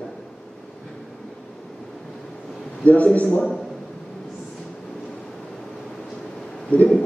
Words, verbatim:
Jelas ini semua? Jadi